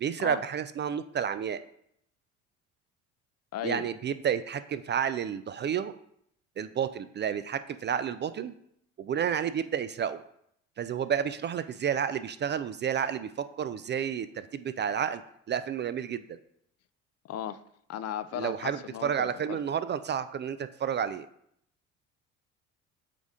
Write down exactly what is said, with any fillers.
بيسرع آه. بحاجة اسمها النقطة العمياء. يعني أيوه. بيبدأ يتحكم في عقل الضحية الباطن، لا بيتحكم في العقل الباطن وبناءً عليه بيبدأ يسرقه. فإذا هو بقى بيشرح لك إزاي العقل بيشتغل وإزاي العقل بيفكّر وإزاي الترتيب بتاع العقل، لأ فيلم جميل جدًا. آه، أنا فعلًا لو حابب حاسس إن هو تتفرّج على فيلم فيلم النهارده أنصحك إن أنت تتفرّج عليه.